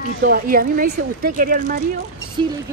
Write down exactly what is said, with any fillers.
Y, todo, y a mí me dice, ¿usted quería al marido? Sí, le dije.